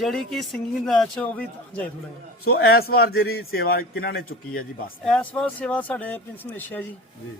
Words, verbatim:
ਜਿਹੜੀ ਕਿ ਸਿੰਗਿੰਗ ਦਾ ਅੱਛਾ ਉਹ ਵੀ ਜਾਏ ਥੋੜਾ ਜਿਹਾ। ਸੋ ਇਸ ਵਾਰ ਜਿਹੜੀ ਸੇਵਾ ਕਿਹਨਾਂ ਨੇ ਚੁੱਕੀ ਹੈ ਜੀ ਬੱਸ? ਇਸ ਵਾਰ ਸੇਵਾ ਸਾਡੇ ਪ੍ਰਿੰਸ ਨੇਸ਼ਾ ਜੀ।